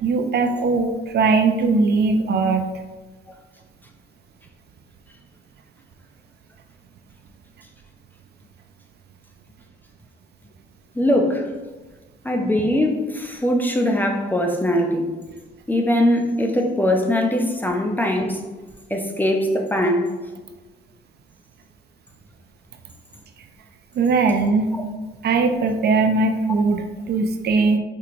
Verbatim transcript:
U F O trying to leave Earth. Look, I believe food should have personality, even if that personality sometimes escapes the pan. Well, I prepare my food to stay